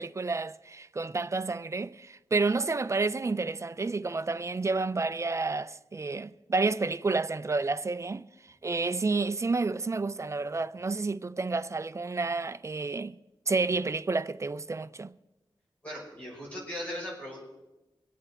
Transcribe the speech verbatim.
películas con tanta sangre, pero no sé, me parecen interesantes y como también llevan varias, eh, varias películas dentro de la serie, eh, sí, sí me, sí me gustan, la verdad. No sé si tú tengas alguna eh, serie, película que te guste mucho. Bueno, y justo te iba a hacer esa pregunta.